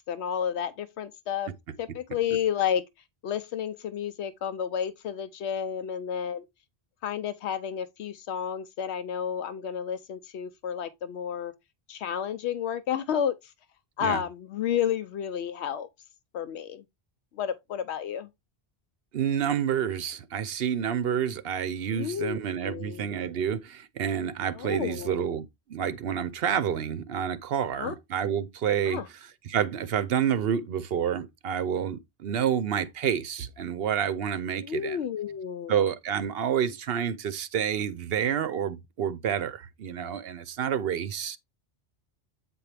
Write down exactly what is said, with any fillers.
and all of that different stuff. Typically, like, listening to music on the way to the gym and then kind of having a few songs that I know I'm gonna listen to for, like, the more challenging workouts, Yeah. um, really, really helps for me. What a what about you? Numbers. I see numbers, I use them in everything I Mm. do, and I play these Oh. little like, when I'm traveling on a Uh-huh. car, I will play Ah. if I've if I've done the route before, I will know my pace and what I wanna make it in. Mm. So, I'm always trying to stay there or or better, you know, and it's not a race.